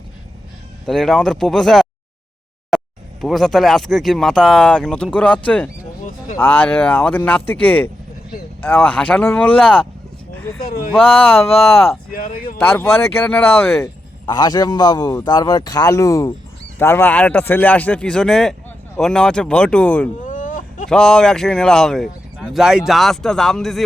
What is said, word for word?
তাহলে এটা আমাদের প্রফেসর প্রফেসর তাহলে আজকে কি মাথা নতুন করে হচ্ছে? আর আমাদের নাতিকে হাসানুর মোল্লা, বাহ বাহ। তারপরে কেন নেওয়া হবে হাসেম বাবু, তারপরে খালু, তারপর আর একটা ছেলে আসছে পিছনে, ওর নাম হচ্ছে ভটুল। সব একসঙ্গে নেওয়া হবে। যাই জাহাজটা জাম দিছি